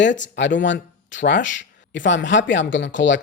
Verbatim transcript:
it. I don't want trash. If I'm happy, I'm gonna collect